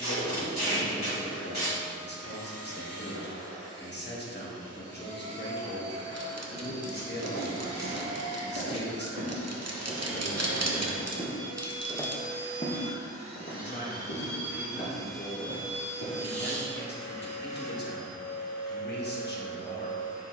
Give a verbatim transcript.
Many other tasks must pass this control. He sets down, controls the timer, removes the steering, accelerates speed, brakes gently. The driver will take nothing forward. He never gets into into the turn. He raises just the bar.